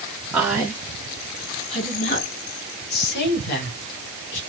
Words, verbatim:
I I did not say that.